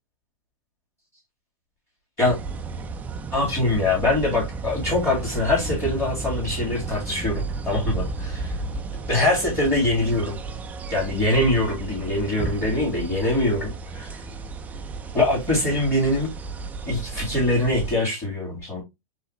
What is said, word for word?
Ya ne yapayım ya? Ben de bak çok haklısın. Her seferinde Hasan'la bir şeyleri tartışıyorum. Tamam mı? Ve her seferinde yeniliyorum. Yani yenemiyorum diyeyim. Yeniliyorum demeyeyim de yenemiyorum. Ve aklı selim birinin fikirlerine ihtiyaç duyuyorum son.